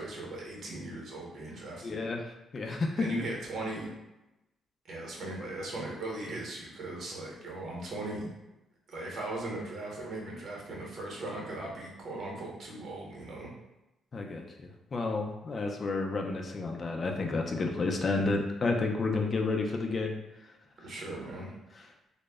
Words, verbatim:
Because you're like eighteen years old being drafted. Yeah, yeah. And you hit twenty. Yeah, that's when like, that's when it really hits you. Because like, yo, I'm twenty. Like if I was in the draft, they wouldn't even draft me in the first round because I'd be quote unquote too old, you know. I get you. Well, as we're reminiscing on that, I think that's a good place to end it. I think we're gonna get ready for the game. For sure, man.